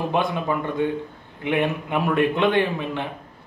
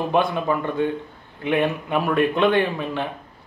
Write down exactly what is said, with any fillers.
உபாசனை பண்ணுறது இல்லை என் நம்மளுடைய குலதெய்வம் என்ன